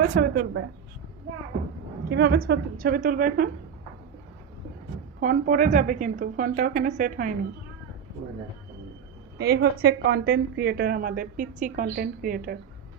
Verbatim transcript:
ছবি তুলবে কিভাবে ছবি তুলবে এখন? ফোন পড়ে যাবে কিন্তু ফোনটা ওখানে সেট হয়নি। এই হচ্ছে কন্টেন্ট ক্রিয়েটর, আমাদের পিচ্চি কন্টেন্ট ক্রিয়েটর।